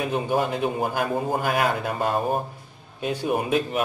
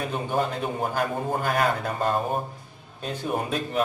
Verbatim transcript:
Dùng các bạn nên dùng nguồn hai mươi bốn vôn hai A để đảm bảo cái sự ổn định và